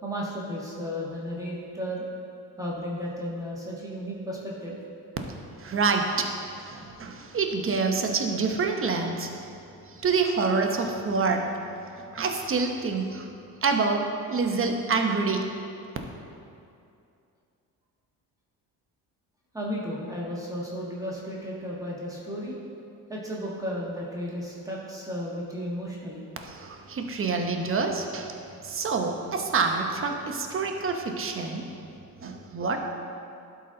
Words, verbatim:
A masterpiece. Uh, the narrator uh, bring that in uh, such a unique perspective. Right. It gave such a different lens to the horrors of war. I still think about Lizzle and Rudy. Uh, me too. I was uh, so devastated uh, by the story. It's a book uh, that really stuck uh, with you emotionally. It really does. So, aside from historical fiction, what